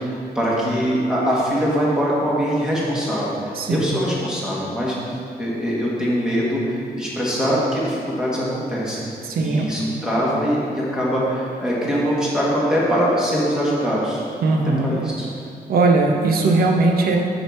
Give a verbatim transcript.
para que a a filha vá embora com alguém responsável. Eu Sim. sou responsável, mas e e eu tenho medo de expressar que dificuldades acontecem, e Sim. isso trava e e acaba, eh, criando um obstáculo até para sermos ajudados, até Uhum. para isso. Olha, isso realmente é